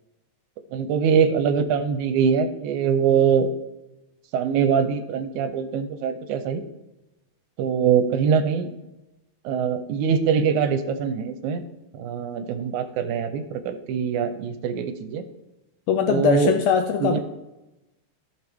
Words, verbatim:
तो उनको भी एक अलग टर्म दी गई है कि वो साम्यवादी, पता नहीं क्या बोलते हैं उनको, शायद कुछ ऐसा ही। तो कहीं ना कहीं अ, ये इस तरीके का डिस्कशन है इसमें, अ, जब हम बात कर रहे हैं अभी प्रकृति या इस तरीके की चीजें। तो मतलब दर्शन तो शास्त्र का,